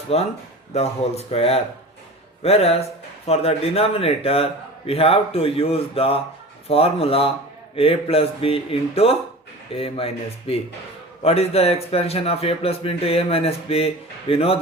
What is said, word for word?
one the whole square. Whereas for the denominator we have to use the formula a plus b into a minus b. What is the expansion of a plus b into a minus b? We know that